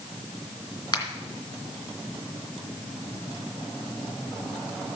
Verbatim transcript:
(no speech)